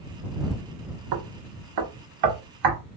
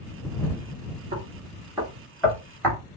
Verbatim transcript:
(no speech)